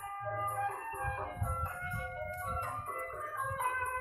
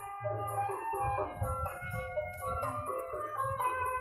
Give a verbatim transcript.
(no speech)